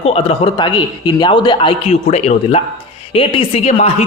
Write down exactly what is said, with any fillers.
ಅದರ ಹೊರತಾಗಿ ಇನ್ಯಾವುದೇ ಆಯ್ಕೆಯೂ ಕೂಡ ಇರೋದಿಲ್ಲ. ಎ ಟಿ ಸಿಗೆ ಮಾಹಿತಿ